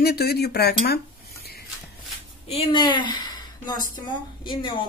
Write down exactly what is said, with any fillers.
Είναι το ίδιο πράγμα. Είναι νόστιμο, είναι